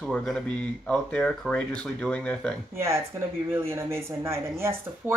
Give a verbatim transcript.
who are going to be out there courageously doing their thing. Yeah, it's going to be really an amazing night. And yes, the fourth